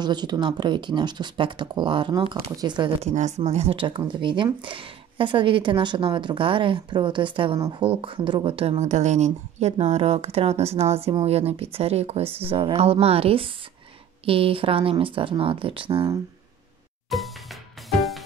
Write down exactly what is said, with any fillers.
možda će tu napraviti nešto spektakularno, kako će izgledati ne znam, ali jedno čekam da vidim. E sad vidite naše nove drugare, prvo to je Stevanov Hulk, drugo to je Magdalenin jednorog. Trenutno se nalazimo u jednoj pizzeriji koja se zove Almaris i hrana im je stvarno odlična.